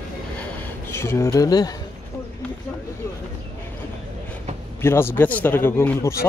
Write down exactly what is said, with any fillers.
Жүререлі. Biraz geç tarıga gönül vursa.